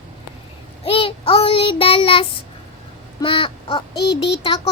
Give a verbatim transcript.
Eh, only the last ma uh, edit ako.